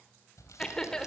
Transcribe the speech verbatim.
(no speech)